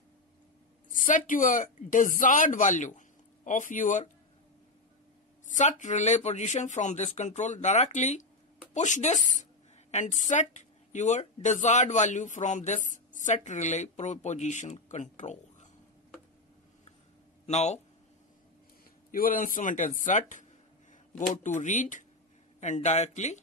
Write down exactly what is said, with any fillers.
set your desired value of your set relay position from this control. Directly push this and set your desired value from this set relay position control. Now your instrument is set. Go to read and directly